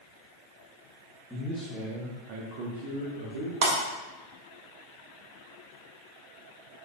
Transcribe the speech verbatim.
In this manner I procured a very